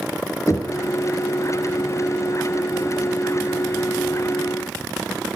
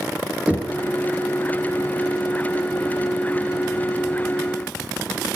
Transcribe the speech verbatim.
(no speech)